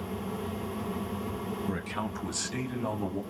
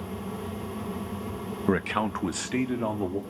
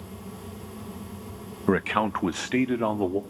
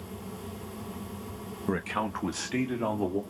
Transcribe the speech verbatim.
Her account was stated on the wall.